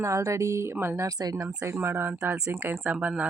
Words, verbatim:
already Malenadu side ನಮ್ಮ side ಮಾಡೋ ಅಂತ ಹಲಸಿನಕಾಯಿ ಸಾಂಬಾರನ್ನ